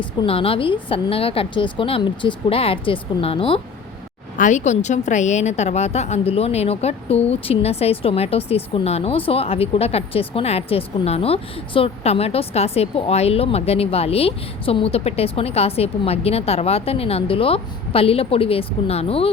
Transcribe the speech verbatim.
తీసుకున్నాను. అవి సన్నగా కట్ చేసుకొని ఆ మిర్చీస్ కూడా యాడ్ చేసుకున్నాను. అవి కొంచెం ఫ్రై అయిన తర్వాత అందులో నేను ఒక టూ చిన్న సైజ్ టొమాటోస్ తీసుకున్నాను. సో అవి కూడా కట్ చేసుకొని యాడ్ చేసుకున్నాను. సో టొమాటోస్ కాసేపు ఆయిల్లో మగ్గనివ్వాలి. సో మూత పెట్టేసుకొని కాసేపు మగ్గిన తర్వాత నేను అందులో పల్లీల పొడి వేసుకున్నాను.